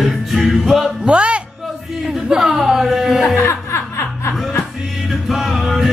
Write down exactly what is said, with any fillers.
What? Proceed to party. Proceed to party.